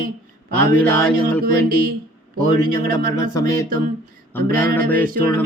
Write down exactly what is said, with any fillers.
പാപികളായ ഞങ്ങൾക്ക് വേണ്ടി ഇപ്പോഴും ഞങ്ങളുടെ മരണസമയത്തും തമ്പുരാനോട് അപേക്ഷിച്ചോളണമേ.